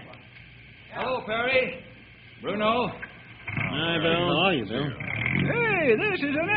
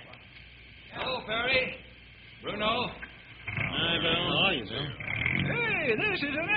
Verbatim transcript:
Hello, Perry. Bruno. Hi, Bill. How are you, Bill? Hey, this is an